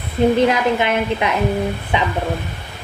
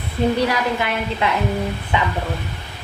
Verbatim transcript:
hindi natin kayang kitain sa abroad.